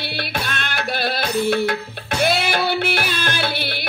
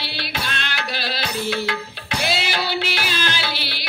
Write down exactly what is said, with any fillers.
घागरी घेऊन आली